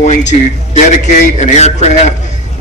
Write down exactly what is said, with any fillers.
Going to dedicate an aircraft